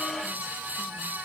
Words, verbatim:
(no speech)